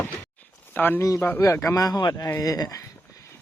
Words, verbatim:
ตอนนี้บ่าวเอื้อก็มาฮอดไอ้